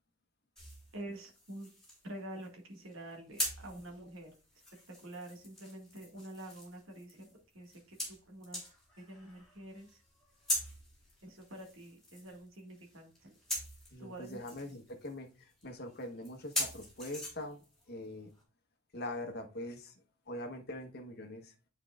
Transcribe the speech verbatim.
Es un regalo que quisiera darle a una mujer espectacular, es simplemente un halago, una caricia, porque sé que tú como una bella mujer que eres, eso para ti es algo insignificante. No, pues déjame decirte que me, me sorprende mucho esta propuesta. Eh, la verdad, pues obviamente veinte millones